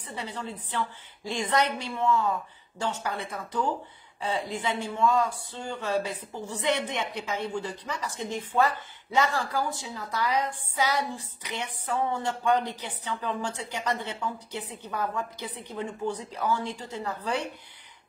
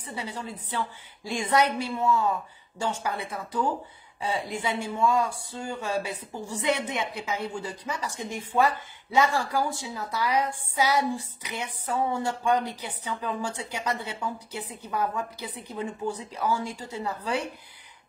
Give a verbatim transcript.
de la maison d'édition, les aides-mémoires dont je parlais tantôt, euh, les aides-mémoires sur, euh, ben, c'est pour vous aider à préparer vos documents parce que des fois, la rencontre chez le notaire, ça nous stresse, on a peur des questions, puis on va être capable de répondre, puis qu'est-ce qu'il va avoir, puis qu'est-ce qu'il va nous poser, puis on est tout énervé.